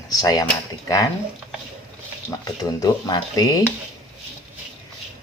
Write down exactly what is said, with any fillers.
Saya matikan, petunjuk mati.